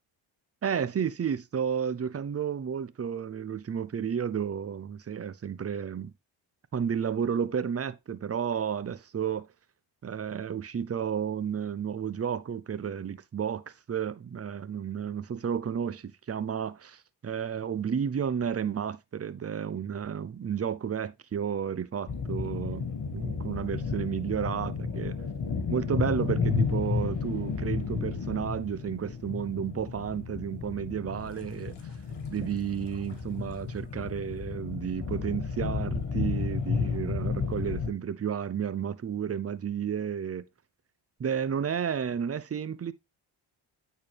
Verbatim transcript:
Eh sì, sì, sto giocando molto nell'ultimo periodo, se- è sempre quando il lavoro lo permette, però adesso eh, è uscito un nuovo gioco per l'Xbox, eh, non, non so se lo conosci, si chiama eh, Oblivion Remastered, è un, un gioco vecchio rifatto con una versione migliorata che molto bello perché tipo tu crei il tuo personaggio, sei in questo mondo un po' fantasy, un po' medievale, e devi insomma cercare di potenziarti, di ra- raccogliere sempre più armi, armature, magie. e- Beh, non è, non è semplice,